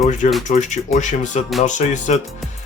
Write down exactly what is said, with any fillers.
Rozdzielczość osiemset na sześćset.